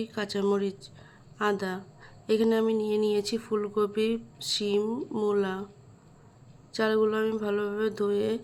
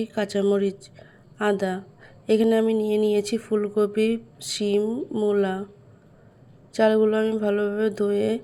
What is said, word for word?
কাঁচামরিচ, আদা। এখানে আমি নিয়ে নিয়েছি ফুলকপি, শিম, মূলা। চালগুলো আমি ভালোভাবে ধুয়ে